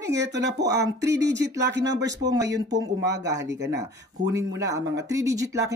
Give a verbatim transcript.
Ito na po ang three digit lucky numbers po ngayon pong umaga. Halika na. Kunin mo na ang mga three digit lucky